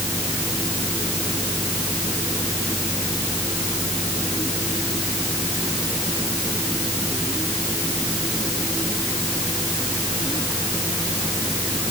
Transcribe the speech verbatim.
(no speech)